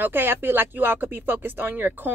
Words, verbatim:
Okay, I feel like you all could be focused on your coin.